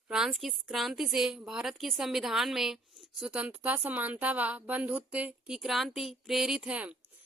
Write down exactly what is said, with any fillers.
France की क्रांति से भारत की संविधान में स्वतंत्रता, समानता व बंधुत्व की क्रांति प्रेरित है।